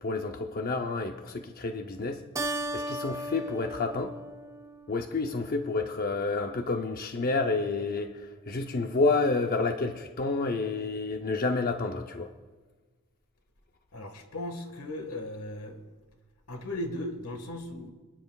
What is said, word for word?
pour les entrepreneurs hein, et pour ceux qui créent des business, est-ce qu'ils sont faits pour être atteints ou est-ce qu'ils sont faits pour être euh, un peu comme une chimère et juste une voie euh, vers laquelle tu tends et ne jamais l'atteindre, tu vois? Alors je pense que euh, un peu les deux, dans le sens où